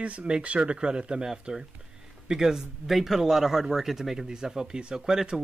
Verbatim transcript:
make sure to credit them after, because they put a lot of hard work into making these F L Ps. So credit to